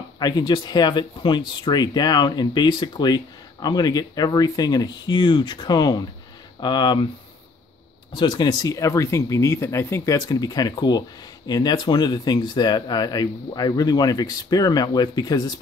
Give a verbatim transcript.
I can just have it point straight down, and basically I'm going to get everything in a huge cone. Um, so it's going to see everything beneath it, and I think that's going to be kind of cool. And that's one of the things that I, I, I really want to experiment with, because